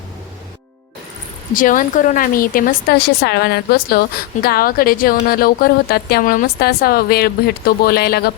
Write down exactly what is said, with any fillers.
जेवण करून आम्ही इथे मस्त असे साळवणात बसलो. गावाकडे जेवण लवकर होतात त्यामुळे मस्त असा वेळ भेटतो बोलायला, गप्पा